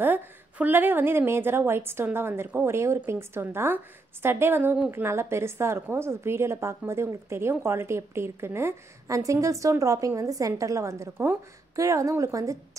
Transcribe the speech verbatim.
ஃபுல்லாகவே வந்து இது மேஜராக ஒயிட் ஸ்டோன் தான் வந்திருக்கும், ஒரே ஒரு பிங்க் ஸ்டோன் தான். ஸ்டட்டே வந்து உங்களுக்கு நல்லா பெருசாக இருக்கும். ஸோ வீடியோவில் பார்க்கும்போதே உங்களுக்கு தெரியும் குவாலிட்டி எப்படி இருக்குன்னு. அண்ட் சிங்கிள் ஸ்டோன் ட்ராப்பிங் வந்து சென்டரில் வந்திருக்கும். கீழே வந்து உங்களுக்கு வந்து